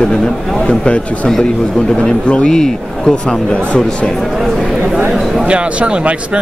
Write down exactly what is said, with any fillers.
compared to somebody who's going to be an employee co-founder, so to say? Yeah, certainly my experience